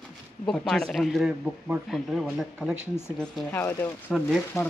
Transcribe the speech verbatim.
Book ಮಾಡಿದ್ರೆ ಬಂದರೆ book ಮಾಡಿಕೊಂಡ್ರೆ ಒಳ್ಳೆ ಕಲೆಕ್ಷನ್ ಸಿಗುತ್ತೆ. ಹೌದು. ಸೊ ಲೇಟ್ ಮಾಡಿ